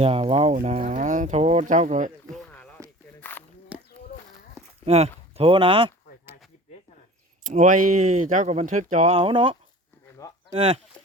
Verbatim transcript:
อย่าเว้านะโทรเจ้าก็อ่ะโทรนะโอ้ยเจ้าก็บันทึกจอเอาเนาะเออ